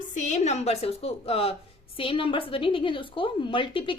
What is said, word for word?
same number से, उसको same number से तो नहीं, लेकिन उसको मल्टीप्लीकेशन